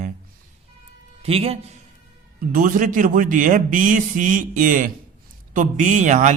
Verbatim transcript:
हैं, ठीक है। दूसरी त्रिभुज दी है बी सी ए, तो बी यहां